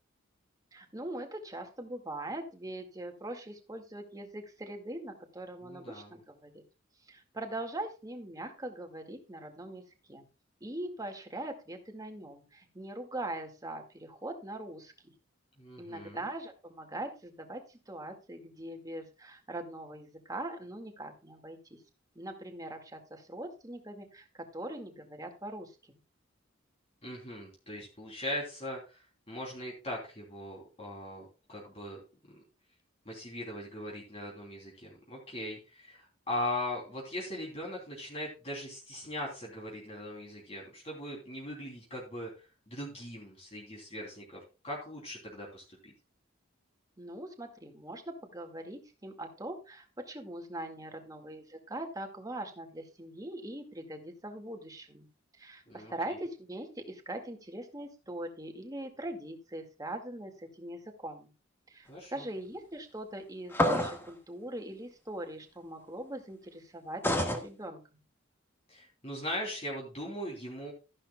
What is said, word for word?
Ну, это часто бывает, ведь э, проще использовать язык среды, на котором он Ну да. обычно говорит. Продолжай с ним мягко говорить на родном языке и поощряй ответы на нем, не ругая за переход на русский. Мгм. Иногда же помогает создавать ситуации, где без родного языка ну никак не обойтись. Например, общаться с родственниками, которые не говорят по-русски. Мгм. То есть, получается, можно и так его, а, как бы, м, мотивировать говорить на родном языке. Окей. А вот если ребенок начинает даже стесняться говорить на родном языке, чтобы не выглядеть как бы другим среди сверстников, как лучше тогда поступить? Ну, смотри, можно поговорить с ним о том, почему знание родного языка так важно для семьи и пригодится в будущем. М, окей. Постарайтесь вместе искать интересные истории или традиции, связанные с этим языком. Хорошо. Скажи, есть ли что-то из вашей культуры или истории, что могло бы заинтересовать твоего ребенка? Ну, знаешь, я вот думаю, ему